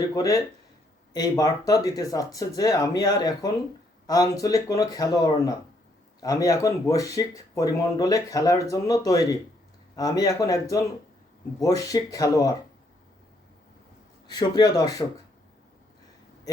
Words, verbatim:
করে এই বার্তা দিতে চাচ্ছে যে আমি আর এখন আঞ্চলিক কোনো খেলোয়াড় না, আমি এখন বৈশ্বিক পরিমণ্ডলে খেলার জন্য তৈরি, আমি এখন একজন বৈশ্বিক খেলোয়াড়। সুপ্রিয় দর্শক,